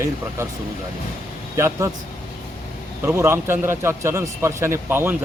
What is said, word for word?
गैर प्रकार सुरू झाले. त्यातच प्रभू रामचंद्राच्या चरण स्पर्शाने पावन